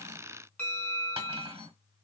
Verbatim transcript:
(no speech)